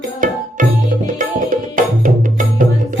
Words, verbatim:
भक्ति ने जीवन